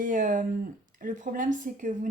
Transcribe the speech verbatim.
Et euh, le problème, c'est que vous